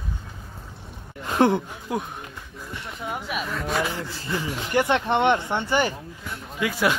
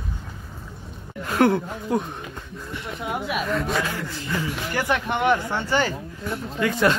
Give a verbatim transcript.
के छ खबर सन्चै? ठिक छ।